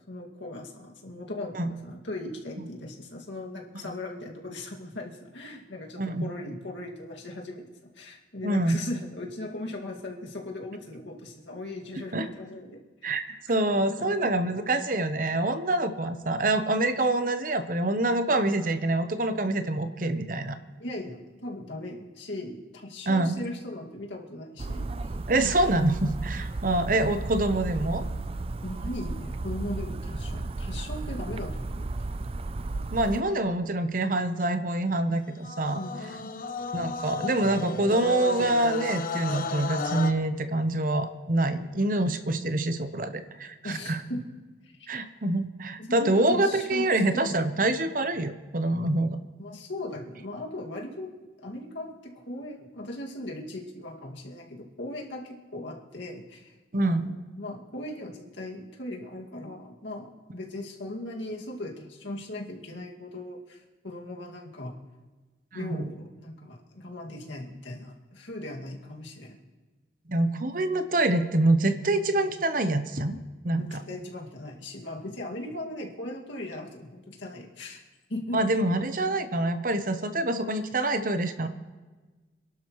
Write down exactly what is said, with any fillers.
その子がさ、その男の子がさ、トイレ行きたいって言い出してさ、そのなんか草むらみたいなところでさ、まさにさ、なんかちょっとポロリポロリと出し始めてさ、でなんかうちの子も触発されてそこでおむつ抜こうとしてさ、おい重症になって始めて。そう、そういうのが難しいよね。女の子はさ、アメリカも同じ、やっぱり女の子は見せちゃいけない、男の子は見せても OK みたいな。いやいや、多分ダメし、達成してる人なんて見たことないし。え、そうなのあえお、子供でも何子供でも達成達成ってダメだと思う。まあ日本でももちろん軽犯罪法違反だけどさ、なんか、でもなんか子供がね、っていうんだったら別にって感じはない。犬をしっこしてるし、そこらで。だって大型犬より下手したら体重軽いよ、子供の方が。まあそうだけど、まああとは割とアメリカって公園、私の住んでる地域はかもしれないけど、公園が結構あって、うん。まあ公園には絶対トイレがあるから、まあ別にそんなに外でタッションしなきゃいけないほど子供がなんか、量をなんか我慢できないみたいな風ではないかもしれん。でも公園のトイレってもう絶対一番汚いやつじゃん。なんか。絶対一番汚いし、まあ別にアメリカのね、公園のトイレじゃなくても本当汚いよ。まあでもあれじゃないかな。やっぱりさ、例えばそこに汚いトイレしか